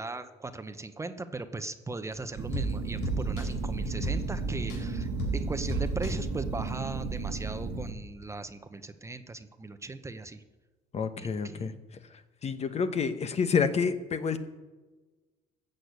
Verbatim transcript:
a cuatro mil cincuenta, pero pues podrías hacer lo mismo, irte por una cinco mil sesenta, que en cuestión de precios pues baja demasiado con la cinco mil setenta, cinco mil ochenta y así. Ok, ok. Sí, yo creo que, es que, ¿será que pegó el